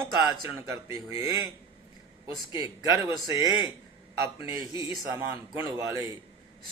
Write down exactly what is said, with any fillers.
का आचरण करते हुए उसके गर्भ से अपने ही समान गुण वाले